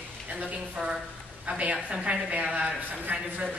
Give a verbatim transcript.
and looking for a bail, some kind of bailout or some kind of relief.